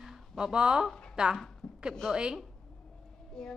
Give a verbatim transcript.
Bobo, ta, keep going. Yeah.